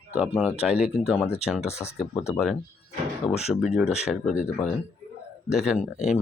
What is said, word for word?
তো আপনারা চাইলে কিন্তু আমাদের চ্যানেলটা সাবস্ক্রাইব করতে পারেন, অবশ্যই ভিডিওটা শেয়ার করে দিতে পারেন। দেখেন এই